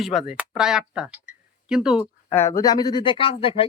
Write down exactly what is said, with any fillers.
বাজে প্রায় আটটা, কিন্তু যদি আমি যদি কাজ দেখাই